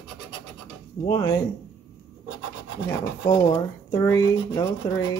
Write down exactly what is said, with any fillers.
one. We have a four, three, no three,